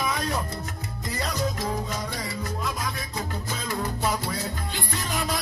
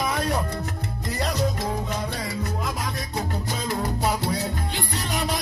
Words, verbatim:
Ayo, ìyá gbogbo ọ̀gá rẹ̀ lò, a máa fi kókó pẹ̀lú pàgọ́ ẹ̀.